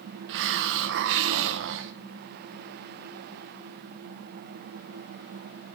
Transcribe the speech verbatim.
(no speech)